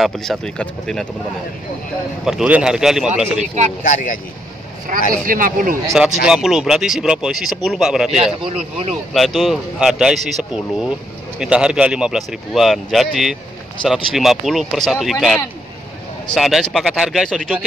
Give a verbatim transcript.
Beli satu ikat seperti ini teman-teman ya. Per durian harga lima belas ribu. seratus lima puluh. seratus lima puluh berarti isi berapa? Isi sepuluh Pak berarti ya? sepuluh, sepuluh. Nah itu ada isi sepuluh, minta harga lima belas ribuan. Jadi seratus lima puluh per satu ikat. Seandainya sepakat harga iso dicuki.